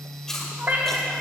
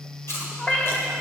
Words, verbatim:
(no speech)